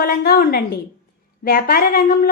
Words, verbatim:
అనుకూలంగా ఉండండి. వ్యాపార రంగంలో